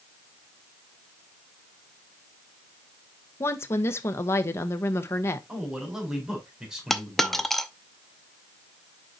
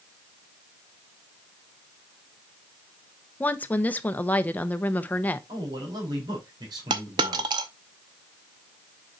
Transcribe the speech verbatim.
Once when this one alighted on the rim of her net. "Oh, what a lovely book!" exclaimed the boy.